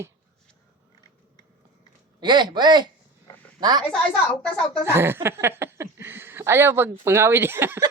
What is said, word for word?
Sige, boy. Na, isa, isa. Hugtasa, hugtasa. Ayaw pag pangawid.